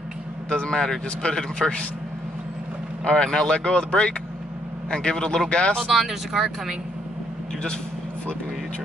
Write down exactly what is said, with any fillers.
Doesn't matter, just put it in first. All right, now let go of the brake and give it a little gas. Hold on, there's a car coming. You just flipping the U-turn.